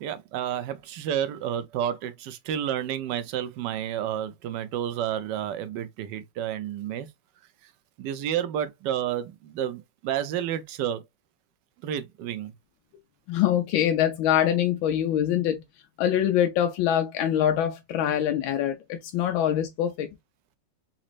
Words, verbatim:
Yeah, uh, I have to share a thought. It's still learning myself. My uh, tomatoes are uh, a bit hit and miss this year, but uh, the basil it's uh, thriving. Okay, that's gardening for you, isn't it? A little bit of luck and lot of trial and error. It's not always perfect.